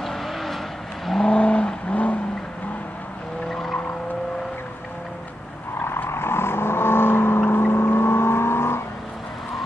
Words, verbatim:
(no speech)